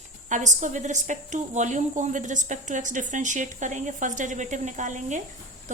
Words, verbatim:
अब इसको with respect to volume को हम with respect to x differentiate करेंगे, फर्स्ट डेरिवेटिव निकालेंगे